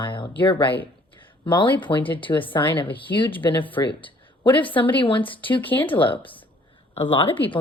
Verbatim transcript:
You're right. Molly pointed to a sign of a huge bin of fruit. What if somebody wants two cantaloupes? A lot of people